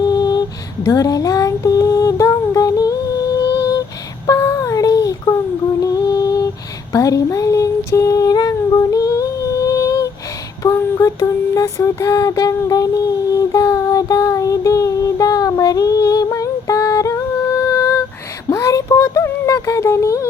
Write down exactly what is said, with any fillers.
దొరలాంటి దొంగని పాడే కొంగుని పరిమళించే రంగుని పొంగుతున్న సుధా గంగని దాదా ఇదేదా మరి ఏమంటారో మారిపోతున్న కథని